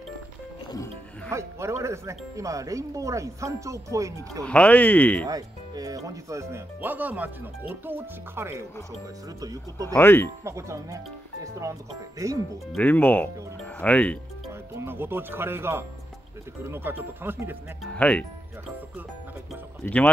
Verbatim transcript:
はい、我々ですね、今レインボーライン山頂公園に来ております。はい、はい、えー、本日はですね、我が町のご当地カレーをご紹介するということで、はい、まあこちらのね、レストラン&カフェレインボーレインボー来ております。はい、はい、どんなご当地カレーが出てくるのかちょっと楽しみですね。はい、では早速中行きましょうか。行きま